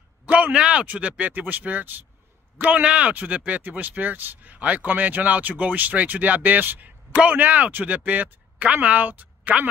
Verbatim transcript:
Go now to the pit, evil spirits. Go now to the pit, evil spirits. I command you now to go straight to the abyss. Go now to the pit. Come out. Come out.